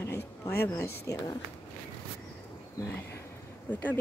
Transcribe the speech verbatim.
Egy poema ezt él a már.